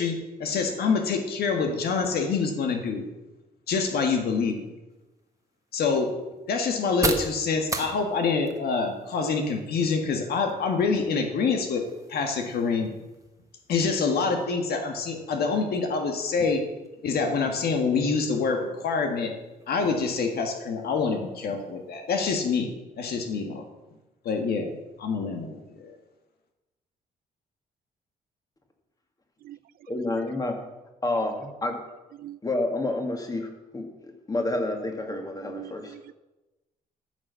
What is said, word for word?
that says, I'm going to take care of what John said he was going to do just by you believing. So that's just my little two cents. I hope I didn't uh, cause any confusion, because I'm really in agreement with Pastor Kareem. It's just a lot of things that I'm seeing. The only thing I would say is that when I'm saying when we use the word requirement, I would just say, Pastor Kareem, I want to be careful with that. That's just me. That's just me, though. But yeah, I'm a lemon. Amen. Uh, I, well, I'm gonna see who, Mother Helen. I think I heard Mother Helen first.